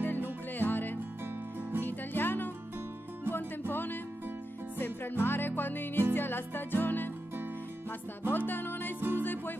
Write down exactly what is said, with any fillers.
del nucleare. Italiano, buon tempone, sempre al mare quando inizia la stagione, ma stavolta non hai scuse, puoi